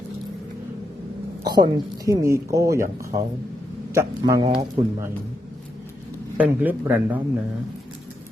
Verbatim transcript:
คนที่มีโก้อย่างเขาจะมาง้อคุณไหมเป็นคลิปแรนดอมนะ